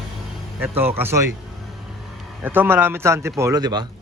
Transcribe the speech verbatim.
Ito, kasoy. Ito marami sa Antipolo, di ba?